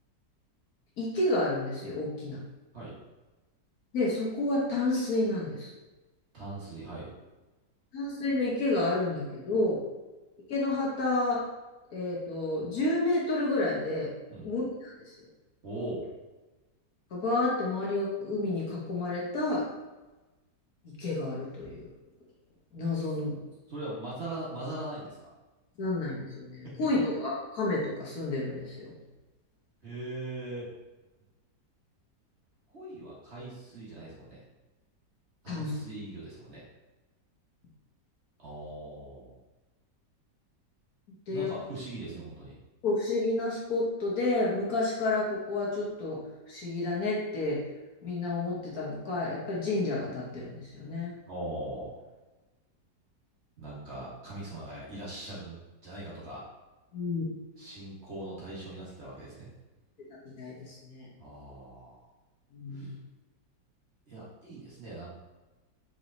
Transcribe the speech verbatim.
池があるんですよ、大きな。で、そこは淡水なんです。淡水の池があるんだけど、池の端、えっと、じゅうメートルぐらいでうん。海なんですよ。バーって周りが海に囲まれた池があるという謎の、なんないんですよね。鯉とか亀とか住んでるんですよ。淡水。で、不思議なスポットで、昔からここはちょっと不思議だねってみんな思ってたのが、やっぱり神社が建ってるんですよね。うん。出たみたいですね。うん。